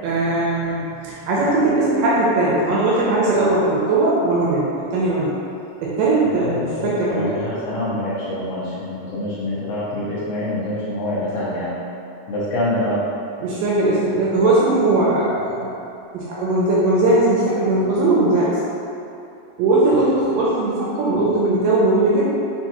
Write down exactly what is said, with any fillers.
آمم، عايزاك تكتب اسم الحارس التالت، هو أنا قُلت الحارس الأول كورتوا ورونالدو، التاني رونالدو، التالت مش فاكر يعني أنا الصراحة ما لعبش أول ماتش، ما أظنش إن أنت تعرف تجيب اسمه يعني، ما أظنش إن هو هيبقى سهل يعني، بس كمّل آه. مش فاكر اسم التالت، هو اسمه مش ع جونزا جونزاليز مش فاكر جون أظن جونزاليز، وقُلت قُلت قُلت الدفاع كلّه، قُلت ميليتاو وروديجر